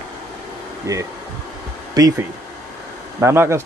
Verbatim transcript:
Yeah. Beefy. Now I'm not going to